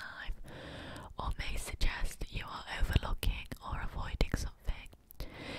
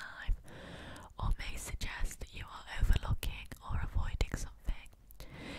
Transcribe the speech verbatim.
time, or may suggest that you are overlooking or avoiding something.